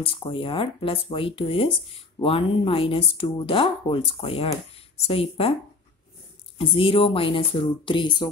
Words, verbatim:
squared plus y two is one minus two the whole squared. So, இப்போ zero minus root three. So,